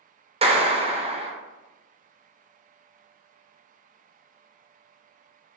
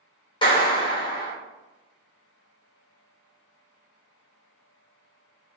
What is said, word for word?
(no speech)